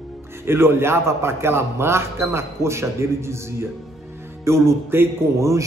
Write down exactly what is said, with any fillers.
Ele olhava para aquela marca na coxa dele e dizia: eu lutei com anjos